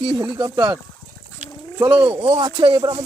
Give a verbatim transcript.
কি হেলিকপ্টার। চলো, ও আচ্ছা এবার